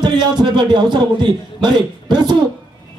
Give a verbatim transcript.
తెలియాల్సినటువంటి అవసరం ఉంది. మరి ప్రెస్